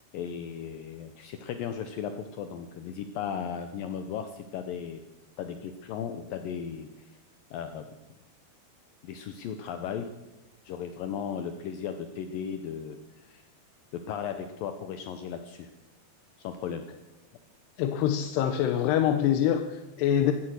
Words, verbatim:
Et tu sais très bien, je suis là pour toi, donc n'hésite pas à venir me voir si tu as des, t'as des questions ou tu as des, euh, des soucis au travail. J'aurai vraiment le plaisir de t'aider, de, de parler avec toi pour échanger là-dessus, sans problème. Écoute, ça me fait vraiment plaisir. Et